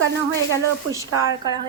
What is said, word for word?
কানো হয়ে গেল, পরিষ্কার করা হয়ে